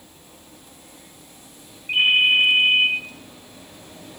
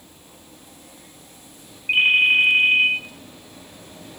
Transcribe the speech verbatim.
(no speech)